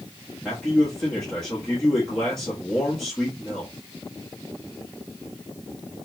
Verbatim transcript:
After you have finished, I shall give you a glass of warm, sweet milk.